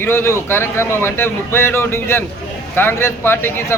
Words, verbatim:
ఈరోజు కార్యక్రమం అంటే ముప్పై ఏడవ డివిజన్ కాంగ్రెస్ పార్టీకి